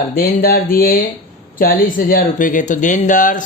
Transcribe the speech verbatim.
देनदार दिए चालीस हजार रुपये के, तो देनदार